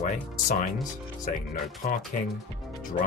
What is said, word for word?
way. Signs saying no parking, drive